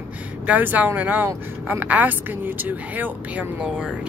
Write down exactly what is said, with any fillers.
goes on and on. I'm asking you to help him, Lord.